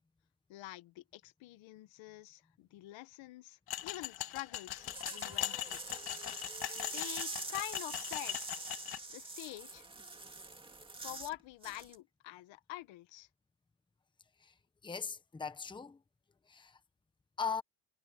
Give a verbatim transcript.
like the experiences, the lessons, even the struggles we went through. They kind of set the stage for what we value as adults. Yes, that's true.